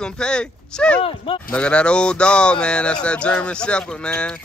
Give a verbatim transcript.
Gonna pay. Look at that old dog, man. That's that German Shepherd, man.